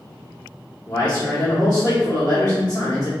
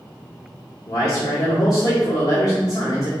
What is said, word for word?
Why, sir, I got a whole slate full of letters and signs, and